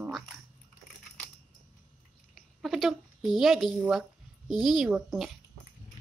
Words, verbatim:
Apa tuh? Iya ada yuak. Iya yuaknya.